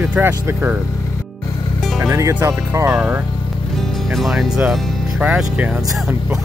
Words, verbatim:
trash to the curb. And then he gets out the car and lines up trash cans on both